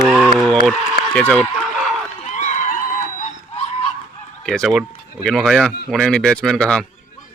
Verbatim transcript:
out. Catch out. Catch out. Mungkin makanya, mana yang di batsman kaham.